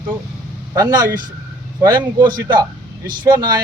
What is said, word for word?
ತನ್ನ ವಿಶ್ವ ಸ್ವಯಂ ಘೋಷಿತ ವಿಶ್ವ ನಾಯಕ